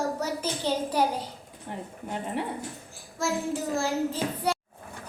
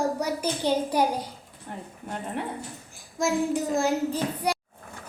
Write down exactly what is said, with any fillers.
ಒಬ್ಬಟ್ಟು ಕೇಳ್ತಾರೆ. ಆಯ್ತು ಮಾಡೋಣ. ಒಂದು ಒಂದು